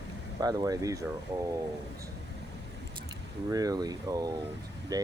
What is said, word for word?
By the way, these are old. Really old.